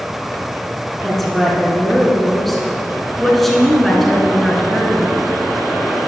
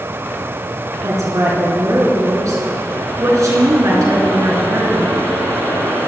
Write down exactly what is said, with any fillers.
That's what, you're a ghost? What did she mean by telling you not to hurt her?